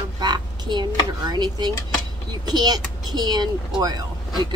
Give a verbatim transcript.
back canning or anything, you can't can oil.